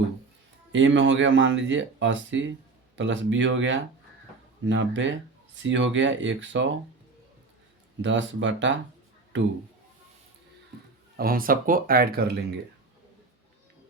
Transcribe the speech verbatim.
ए में हो गया मान लीजिए अस्सी प्लस बी हो गया नब्बे, सी हो गया एक सौ दस बटा टू। अब हम सबको ऐड कर लेंगे।